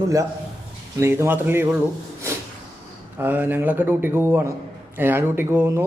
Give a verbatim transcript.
ഒന്നുമില്ല, ഇത് മാത്രമേ ലീവുള്ളൂ. ഞങ്ങളൊക്കെ ഡ്യൂട്ടിക്ക് പോവുകയാണ്. ഞാൻ ഡ്യൂട്ടിക്ക് പോകുന്നു,